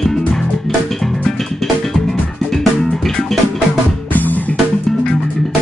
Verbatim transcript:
(no speech)